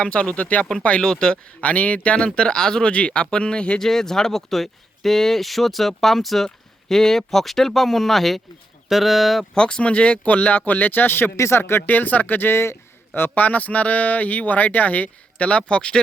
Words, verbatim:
काम चालू होतं ते आपण पाहिलं होतं आणि त्यानंतर आज रोजी आपण हे जे झाड बघतोय ते शोचं पामचं हे फॉक्सटेल पाम म्हणून आहे. तर फॉक्स म्हणजे कोल्ह्या कोल्ह्याच्या शेपटीसारखं टेलसारखं जे पान असणारं ही व्हरायटी आहे त्याला फॉक्सटेल